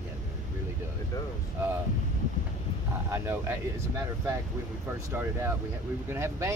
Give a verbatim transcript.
Yeah, it really does. It does. Uh, I, I know. As a matter of fact, when we first started out, we had, we were going to have a band.